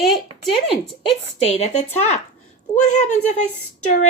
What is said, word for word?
It didn't. It stayed at the top. But what happens if I stir